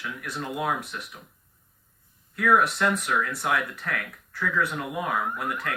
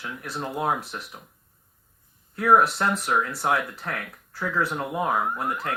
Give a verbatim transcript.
is an alarm system. Here, a sensor inside the tank triggers an alarm when the tank